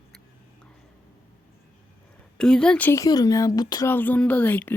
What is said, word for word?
O yüzden çekiyorum yani, bu Trabzon'da da ekliyorum.